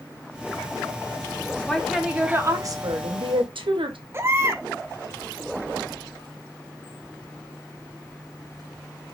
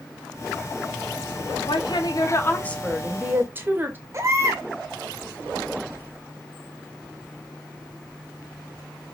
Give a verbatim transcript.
Why can't he go to Oxford and be a tutor?